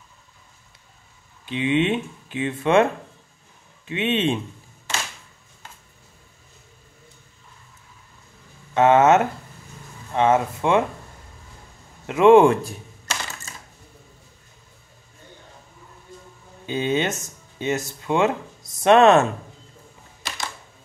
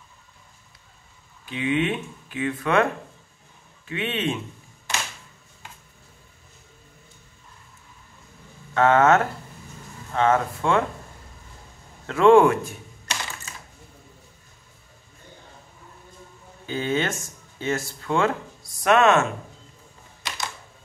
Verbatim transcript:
Q, Q for queen. R, R for rose. S, S for sun.